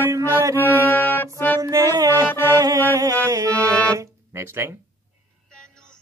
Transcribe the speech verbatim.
मरी सुने। Next line.